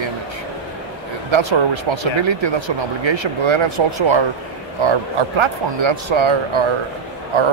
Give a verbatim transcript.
image. That's our responsibility, yeah. That's an obligation, but then it's also our, our, our platform. That's our, our